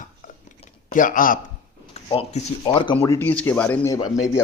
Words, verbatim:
क्या आप और किसी और कमोडिटीज़ के बारे में में भी